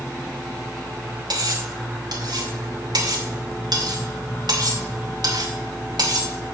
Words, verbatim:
(no speech)